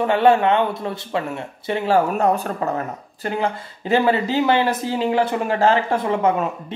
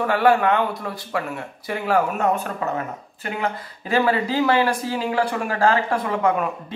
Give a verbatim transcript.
நல்லா ஞாபகத்தில் வச்சு பண்ணுங்க சரிங்களா, ஒன்றும் அவசரப்பட வேணாம் சரிங்களா. இதே மாதிரி டி மைனஸ் இ நீங்களா சொல்லுங்க, டைரெக்டாக சொல்ல பார்க்கணும்.